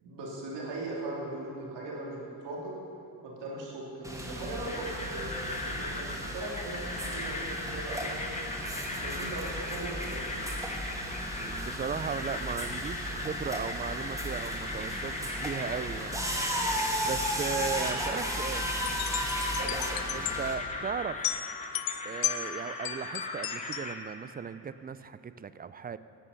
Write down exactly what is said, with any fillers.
بس دي حقيقة فعلا، بيقولوا إن الحاجة لما مش بتتراكم ما بتعملش صوت. الحاجة لما بتتراكم بتعمل صوت. بس أنا يعني بحس إن هي بتبقى لذيذة وقت ما هي كده. بصراحة لا، ما عنديش خبرة او معلومة فيها او ما توصلتش فيها قوي يعني. بس آه، هسألك سؤال. انت تعرف آه، يعني او لاحظت قبل كده لما مثلا جت ناس حكت لك او حاجة